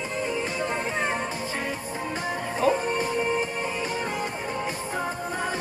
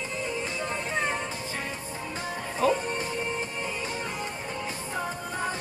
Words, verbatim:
Oh.